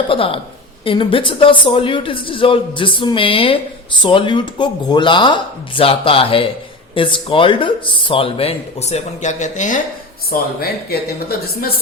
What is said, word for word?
पदार्थ। इन which the solute is dissolve, जिसमें solute को घोला जाता है, इज कॉल्ड सॉल्वेंट। उसे अपन क्या कहते हैं? सॉल्वेंट कहते हैं। मतलब जिसमें